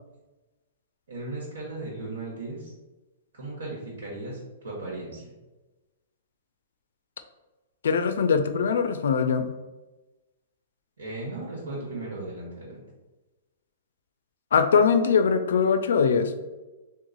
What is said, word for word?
En una escala del uno al diez, ¿cómo calificarías tu apariencia? ¿Quieres responder tú primero o respondo yo? Eh, no, responde tú primero, adelante, adelante. Actualmente yo creo que ocho o diez.